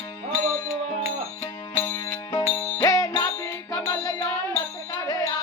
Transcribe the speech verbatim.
(no speech)